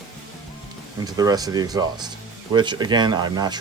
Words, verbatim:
into the rest of the exhaust, which again I'm not